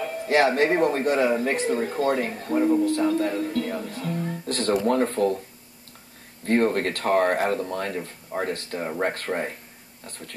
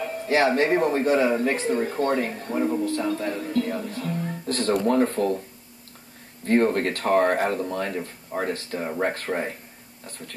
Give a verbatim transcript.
Yeah, maybe when we go to mix the recording, one of them will sound better than the others. This is a wonderful view of a guitar out of the mind of artist uh, Rex Ray. That's what you